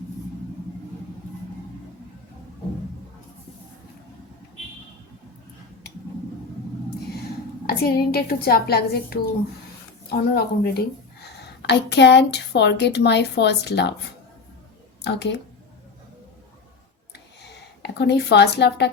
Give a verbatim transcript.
আজকে রিডিংটা একটু চাপ লাগছে, একটু অন্যরকম reading. I can't forget my first love. ওকে, এখন এই ফার্স্ট লাভটা